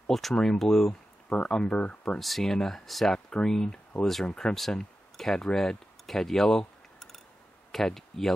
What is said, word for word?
ultramarine blue, burnt umber, burnt sienna, sap green, alizarin crimson, cad red, cad yellow, cad yellow